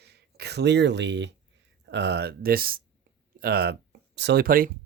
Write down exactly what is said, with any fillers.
clearly uh, this uh, silly putty